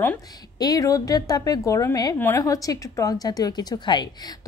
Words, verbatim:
এই রোদ্রের তাপে গরমে মনে হচ্ছে একটু টক জাতীয় কিছু খাই।